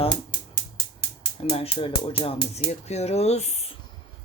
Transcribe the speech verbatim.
Hemen şöyle ocağımızı yakıyoruz.